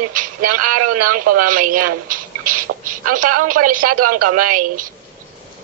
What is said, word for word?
ng araw ng pamamahinga. Ang taong paralisado ang kamay.